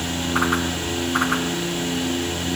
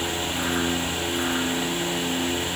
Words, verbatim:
(no speech)